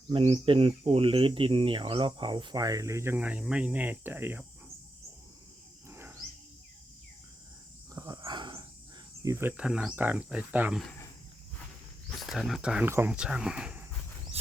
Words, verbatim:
มันเป็นปูนหรือดินเหนียวแล้วเผาไฟหรือยังไงไม่แน่ใจครับก็วิวัฒนาการไปตามสถานการณ์ของช่าง